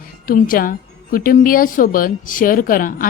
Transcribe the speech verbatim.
तुमच्या कुटुंबियांसोबत शेअर करा.